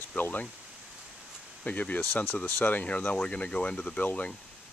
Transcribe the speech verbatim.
building. Let me give you a sense of the setting here, and then we're going to go into the building.